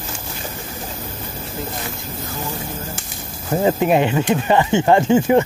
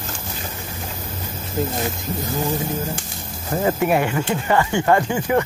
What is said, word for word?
Tinggal tidak tidak itu.